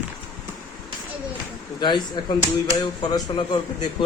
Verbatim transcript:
guys এখন দুই ভাইও পড়াশোনা করবে, দেখুন